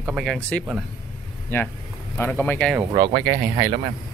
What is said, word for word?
có mấy cây ship rồi nè nha. Đó, nó có mấy cái một rột mấy cái hay hay lắm em.